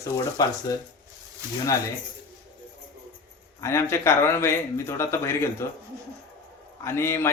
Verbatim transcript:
एवढं पार्सल घेऊन आले आणि आमच्या कारवांमुळे मी थोडा आता बाहेर गेलतो आणि